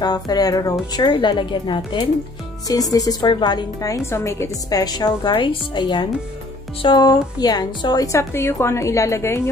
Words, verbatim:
uh, Ferrero Rocher. Ilalagyan natin. Since this is for Valentine, so make it special, guys. Ayan. So, yan. So, it's up to you kung ano ilalagay nyo.